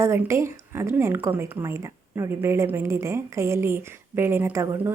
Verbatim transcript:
ಅರ್ಧ ಗಂಟೆ ಆದರೂ ನೆನ್ಕೊಬೇಕು ಮೈದಾ. ನೋಡಿ ಬೇಳೆ ಬೆಂದಿದೆ, ಕೈಯಲ್ಲಿ ಬೇಳೆನ ತಗೊಂಡು